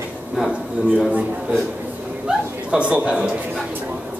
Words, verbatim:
那这个女儿呢？对，靠收牌了。